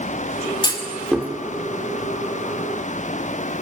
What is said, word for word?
(no speech)